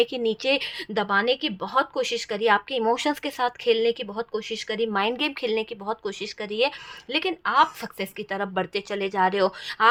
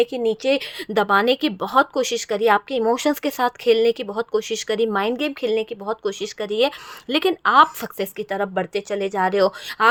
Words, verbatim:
के नीचे दबाने की बहुत कोशिश करी, आपके इमोशंस के साथ खेलने की बहुत कोशिश करी, माइंड गेम खेलने की बहुत कोशिश करी है, लेकिन आप सक्सेस की तरफ बढ़ते चले जा रहे हो।